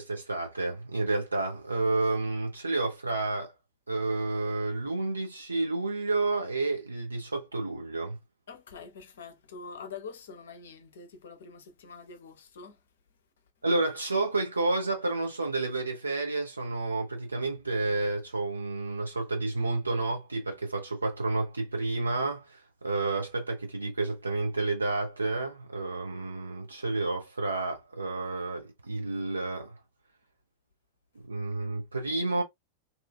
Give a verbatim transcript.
quest'estate in realtà. Um, ce li ho fra uh, l'undici luglio e il diciotto luglio. Ok, perfetto. Ad agosto non hai niente, tipo la prima settimana di agosto? Allora, c'ho qualcosa, però non sono delle vere ferie, sono praticamente, c'ho una sorta di smonto notti perché faccio quattro notti prima. Eh, aspetta che ti dico esattamente le date. Ehm, ce le ho fra eh, il mm, primo